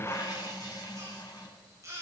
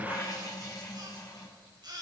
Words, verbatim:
(no speech)